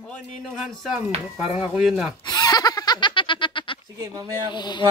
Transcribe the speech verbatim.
Oh, Ninong Handsome. Parang ako yun ah. Sige, mamaya ako kukuha.